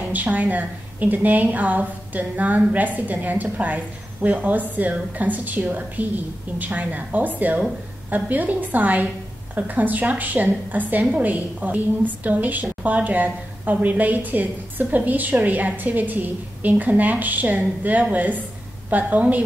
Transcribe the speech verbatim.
in China, in the name of the non-resident enterprise, will also constitute a P E in China. Also, a building site, a construction, assembly, or installation project or related supervisory activity in connection therewith, but only